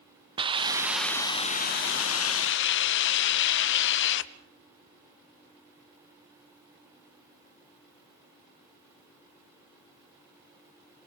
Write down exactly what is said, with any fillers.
(no speech)